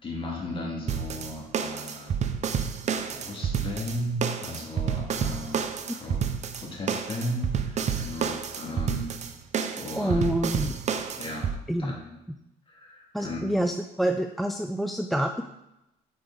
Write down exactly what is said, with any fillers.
Die machen dann so äh, Brustwellen, also äh, so Protestwellen. Also, ähm, und ja, Ja. dann, Hast, wie dann hast du, hast du, musst du Daten